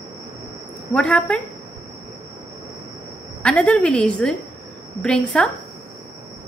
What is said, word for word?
What happened? Another villager brings a